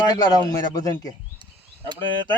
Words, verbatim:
કેટલા રાઉન્ડ માર્યા બધાને કે આપણે